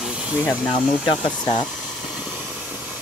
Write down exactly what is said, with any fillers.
We have now moved off a step.